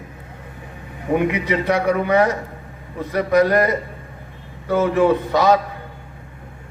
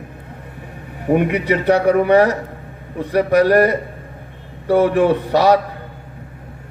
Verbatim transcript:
उनकी चर्चा करूं मैं। उससे पहले तो जो सात